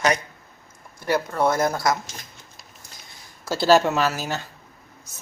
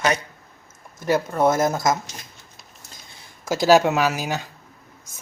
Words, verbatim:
แพ็คเรียบร้อยแล้วนะครับก็จะได้ประมาณนี้นะ